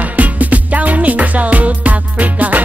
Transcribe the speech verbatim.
down in South Africa.